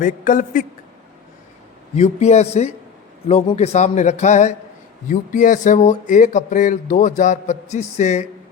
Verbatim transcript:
वैकल्पिक यूपीएस लोगों के सामने रखा है। यूपीएस है वो एक अप्रैल दो हज़ार पच्चीस से